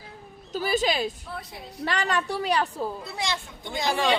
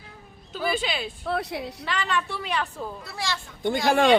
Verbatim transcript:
তুমি শেষ ও শেষ না না তুমি আসো তুমি আসো তুমি খেলো